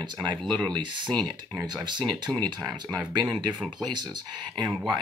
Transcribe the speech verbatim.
And I've literally seen it, and I've seen it too many times, and I've been in different places. And why